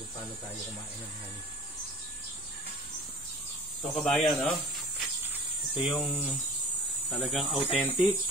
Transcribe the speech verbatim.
Paano tayo kumain ng honey? So kabayan, no? Ito yung talagang authentic